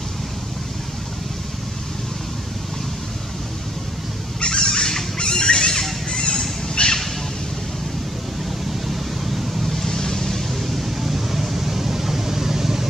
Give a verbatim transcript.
(no speech)